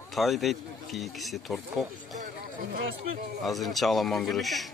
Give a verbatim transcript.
Тай дейді, ikisi torpok. Azınca Alman görüş.